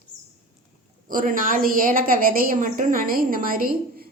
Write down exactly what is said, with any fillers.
ஒரு நாலு ஏலக்காய் விதையை மட்டும் நான் இந்த மாதிரி